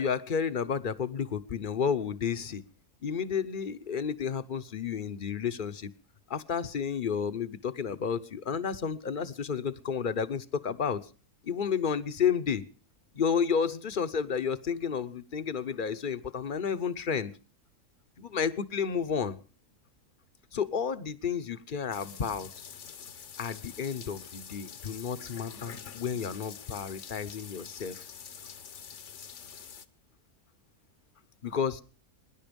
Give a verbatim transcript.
you are caring about their public opinion, what would they say? Immediately anything happens to you in the relationship, after saying your maybe talking about you, another some another situation is going to come up that they are going to talk about, even maybe on the same day. Your your situation self that you're thinking of thinking of it that is so important might not even trend. People might quickly move on. So all the things you care about at the end of the day do not matter when you are not prioritizing yourself. Because